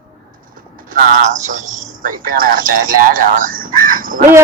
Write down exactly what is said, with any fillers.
ആ ഇപ്പൊ ലാഗ് ആണ്.